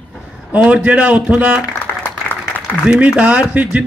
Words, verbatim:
और जिहड़ा उत्थों दा ਜ਼ਿਮੀਦਾਰ ਸੀ